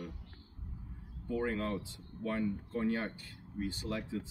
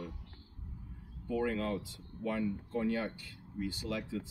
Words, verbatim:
pouring out one cognac. We selected